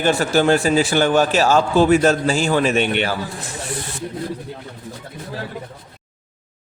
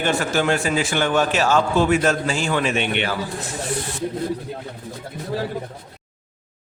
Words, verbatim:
कर सकते हो मेरे से इंजेक्शन लगवा के, आपको भी दर्द नहीं होने देंगे हम।